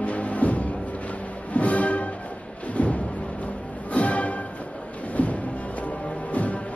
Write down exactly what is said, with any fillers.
(no speech)